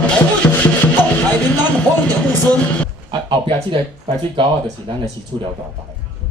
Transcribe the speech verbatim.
国台民咱好着不顺。啊，后壁即个排水沟啊，就是咱的是出了大台。